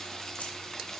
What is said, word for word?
(no speech)